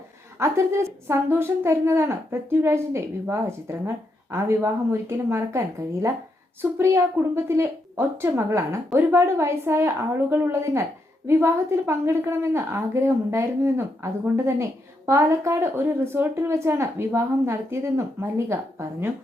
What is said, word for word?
അത്തരത്തിൽ സന്തോഷം തരുന്നതാണ് പൃഥ്വിരാജിന്റെ വിവാഹ ചിത്രങ്ങൾ. ആ വിവാഹം ഒരിക്കലും മറക്കാൻ കഴിയില്ല. സുപ്രിയ കുടുംബത്തിലെ ഒറ്റ മകളാണ്. ഒരുപാട് വയസ്സായ ആളുകൾ ഉള്ളതിനാൽ വിവാഹത്തിൽ പങ്കെടുക്കണമെന്ന് ആഗ്രഹമുണ്ടായിരുന്നുവെന്നും അതുകൊണ്ട് തന്നെ പാലക്കാട് ഒരു റിസോർട്ടിൽ വെച്ചാണ് വിവാഹം നടത്തിയതെന്നും മല്ലിക പറഞ്ഞു.